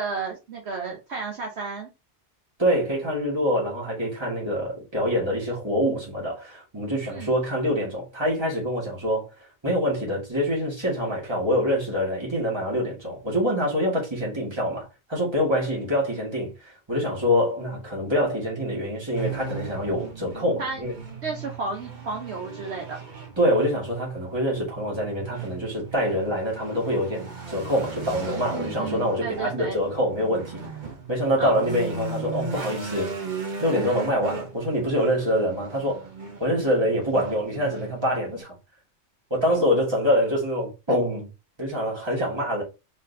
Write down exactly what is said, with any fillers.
呃，那个太阳下山。对，可以看日落，然后还可以看那个表演的一些火舞什么的。我们就想说嗯看六点钟，他一开始跟我讲说没有问题的，直接去现现场买票，我有认识的人一定能买到六点钟。我就问他说要不要提前订票嘛？他说不用关系，你不要提前订。我就想说，那可能不要提前订的原因是因为他可能想要有折扣嘛，他因为认识黄黄牛之类的。对，我就想说他可能会认识朋友在那边，他可能就是带人来，那他们都会有点折扣嘛，就导游嘛。我就想说，那我就给他一个对对对。折扣，没有问题。没想到到了那边以后，他说哦不好意思，六点钟都卖完了。我说你不是有认识的人吗？他说我认识的人也不管用，你现在只能看八点的场。我当时我就整个人就是那种嘣，就想很想骂人。